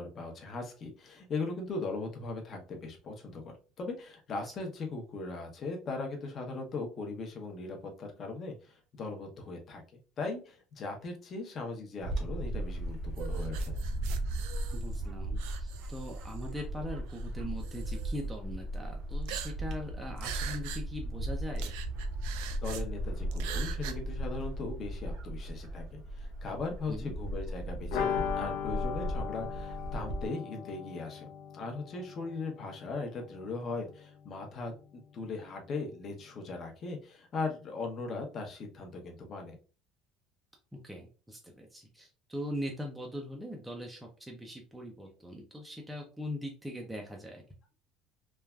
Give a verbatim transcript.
বা হচ্ছে হাস্কি এগুলো কিন্তু দলবদ্ধভাবে থাকতে বেশ পছন্দ করে। তবে রাস্তার যে কুকুররা আছে তারা কিন্তু সাধারণত পরিবেশ এবং নিরাপত্তার কারণে দলবদ্ধ হয়ে থাকে। তাই জাতের চেয়ে সামাজিক যে আচরণ এটা বেশি গুরুত্বপূর্ণ হয়ে ওঠে। বুঝলাম। তো আমাদের পাড়ার কুকুরদের মধ্যে যে কে দলনেতা, তো সেটার আ আচরণ দেখে কি বোঝা যায়? দলের নেতা যে কুকুর সেটা কিন্তু সাধারণত বেশি আত্মবিশ্বাসী থাকে, খাবার বা হচ্ছে হুম, ঘুমের জায়গা বেছে নেয় আর প্রয়োজনে ঝগড়া থামতে কিন্তু এগিয়ে আসে। আর হচ্ছে শরীরের ভাষা এটা দৃঢ় হয়, মাথা তুলে হাঁটে, লেজ সোজা রাখে আর অন্যরা তার সিদ্ধান্ত কিন্তু মানে। ওকে, বুঝতে পেরেছি। তো নেতা বদল হলে দলের সবচেয়ে বেশি পরিবর্তন, তো সেটা কোন দিক থেকে দেখা যায়?